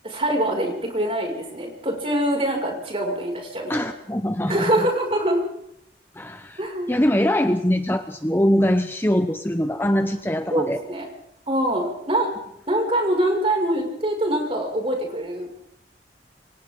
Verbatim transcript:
最後まで言ってくれないですね。途中でなんか違うこと言い出しちゃうみたいな。いや、でも偉いですね。ちゃんとその、オウム返ししようとするのが、あんなちっちゃいそうです頭で。ね。うん。な、何回も何回も言ってるとなんか覚えてくれる